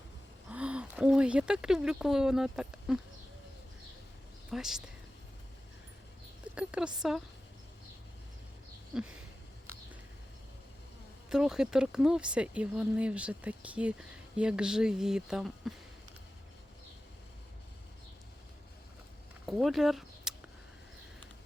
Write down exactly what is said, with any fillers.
Ой, я так люблю, коли вона так. Бачите? Така краса. Трохи торкнувся, і вони вже такі, як живі там. Колір